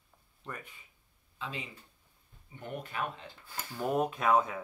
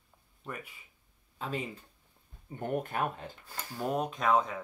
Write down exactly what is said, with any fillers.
Which? I mean, more Cowhead. More Cowhead.